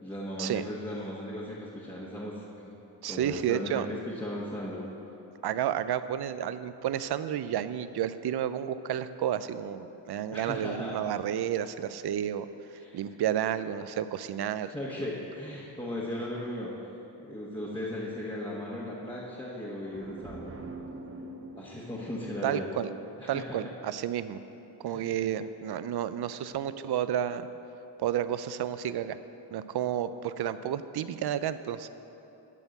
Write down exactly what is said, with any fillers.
La mamá Sí, siempre, la mamá siempre, siempre escuchaban esa música. sí, Como sí, de esta hecho, región escuchaban Sandro. acá, acá pone, alguien pone Sandro y a mí yo al tiro me pongo a buscar las cosas, así como me dan ganas de ponerme a barrer, hacer aseo, limpiar algo, no sé, o cocinar. Ok, como decía un amigo mío, eh, ustedes allí serían la mano en la plancha y el oído en Sandro. Así es como Tal funcionaría. cual, tal cual, así mismo. Como que no, no, no se usa mucho para otra, para otra cosa esa música acá. No es como, porque tampoco es típica de acá, entonces.